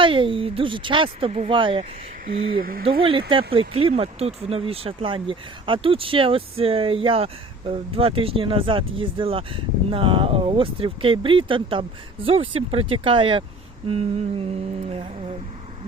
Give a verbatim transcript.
І дуже часто буває, і доволі теплий клімат тут в Новій Шотландії. А тут ще ось я два тижні назад їздила на острів Кейп Брітон, там зовсім протікає